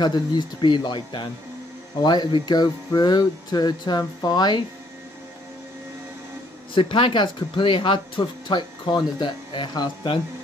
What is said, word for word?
How it used to be like then. Alright, as we go through to turn five. So Pancake has completely had tough tight corners that it has then.